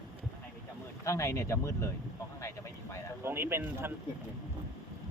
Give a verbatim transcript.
ข้างในนี้จะมืดข้างในเนี่ยจะมืดเลยเพราะข้างในจะไม่มีไฟแล้วตรงนี้เป็นท่าน